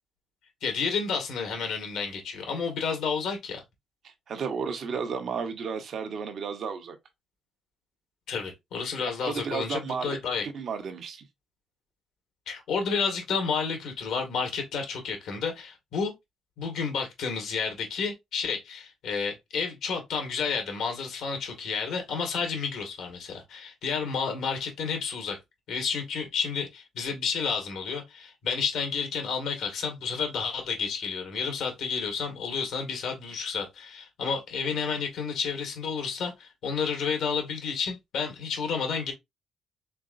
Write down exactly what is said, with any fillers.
Ya diğerinin de aslında hemen önünden geçiyor ama o biraz daha uzak ya. Ha tabii orası biraz daha Mavi Durağı Serdivan'a biraz daha uzak. Tabii. Orası biraz daha Orada uzak biraz daha olunca bu mahalle da daha yakın. kültürüm var demiştin. Orada birazcık daha mahalle kültürü var. Marketler çok yakında. Bu bugün baktığımız yerdeki şey e, ev çok tam güzel yerde. Manzarası falan çok iyi yerde. Ama sadece Migros var mesela. Diğer ma- marketlerin hepsi uzak. Ve biz çünkü şimdi bize bir şey lazım oluyor. Ben işten gelirken almaya kalksam bu sefer daha da geç geliyorum. Yarım saatte geliyorsam oluyor sana bir saat, bir buçuk saat. Ama evin hemen yakınında çevresinde olursa onları Rüveyda alabildiği için ben hiç uğramadan